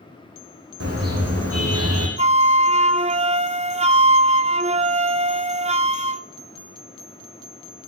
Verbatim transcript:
(no speech)